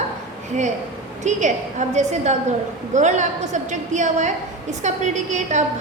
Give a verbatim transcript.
है, ठीक है। अब जैसे द गर्ल, गर्ल आपको सब्जेक्ट दिया हुआ है, इसका प्रेडिकेट आप